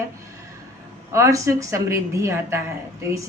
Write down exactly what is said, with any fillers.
और सुख समृद्धि आता है। तो इस